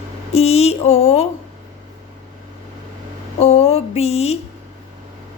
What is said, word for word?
E O O B